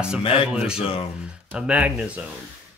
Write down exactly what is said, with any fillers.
Magnezone. A Magnezone.